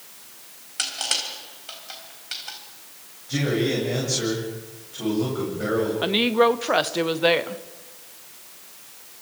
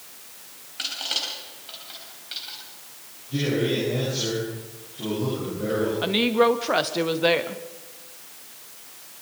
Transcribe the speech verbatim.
Jerry, in answer to a look of barrel. A Negro trust it was there.